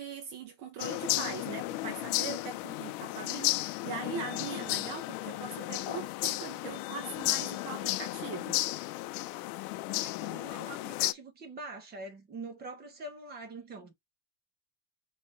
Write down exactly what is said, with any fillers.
assim, de controle de pais, né? O pai fazer, o técnico tá fazendo, e aí a minha legal, eu posso ver quanto eu faço mais no aplicativo. É um aplicativo que baixa, é no próprio celular, então.